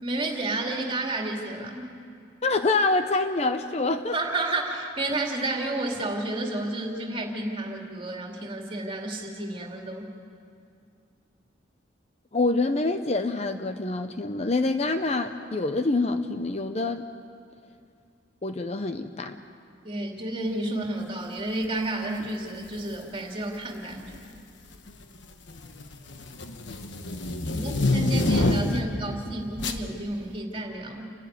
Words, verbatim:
梅梅姐啊，Lady Gaga 这些吧。我猜你要说。因为她实在，因为我小学的时候就就开始听她的歌，然后听到现在都十几年了都。我觉得梅梅姐她的歌挺好听的，Lady Gaga 有的挺好听的，有的我觉得很一般。对，觉得你说的很有道理，Lady Gaga 就是就是感觉要看感觉。那今天跟你聊天很高兴，以后有机会我们可以再聊。